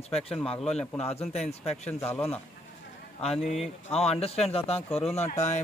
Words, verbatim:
inspection मागलोलें पूण आजून तें इन्स्पेक्शन जालो ना आनी हांव अंडरस्टँड जाता कोरोना टायम